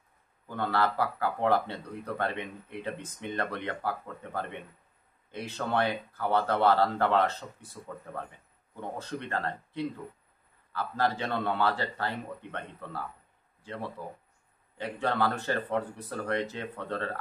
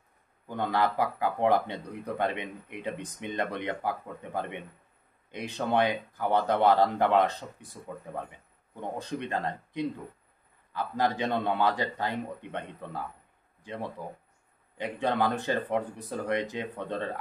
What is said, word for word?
কোনো নাপাক কাপড় আপনি ধুইতে পারবেন, এইটা বিসমিল্লাহ বলিয়া পাক করতে পারবেন। এই সময়ে খাওয়া দাওয়া রান্না বাড়া সব কিছু করতে পারবেন, কোনো অসুবিধা নাই। কিন্তু আপনার যেন নমাজের টাইম অতিবাহিত না হয়। যেমতো একজন মানুষের ফরজ গোসল হয়েছে ফজরের